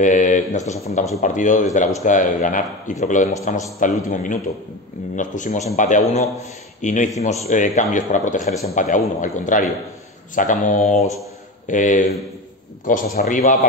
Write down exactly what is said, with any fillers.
Eh, nosotros afrontamos el partido desde la búsqueda de ganar y creo que lo demostramos hasta el último minuto. Nos pusimos empate a uno y no hicimos eh, cambios para proteger ese empate a uno, al contrario, sacamos eh, cosas arriba para